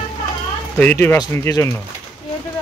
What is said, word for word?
তো ইউটিউব আসলেন কি জন্য?